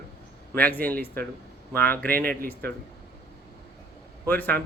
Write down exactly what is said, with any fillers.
మ్యాగజైన్లు ఇస్తాడు, మా గ్రెనేడ్లు ఇస్తాడు. పోరి